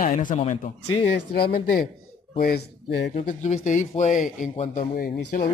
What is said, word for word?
en ese momento? Sí, es realmente, pues, eh, creo que estuviste ahí, fue en cuanto me inició la